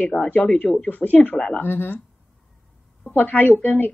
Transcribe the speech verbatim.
这个焦虑就就浮现出来了。嗯哼，包括他又跟那个